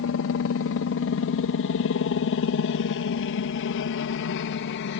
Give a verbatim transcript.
(no speech)